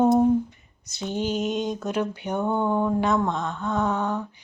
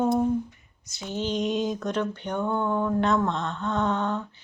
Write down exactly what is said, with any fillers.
శ్రీ గురుభ్యో నమః.